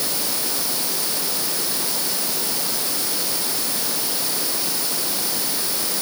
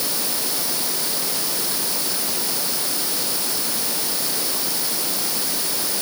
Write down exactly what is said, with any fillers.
(no speech)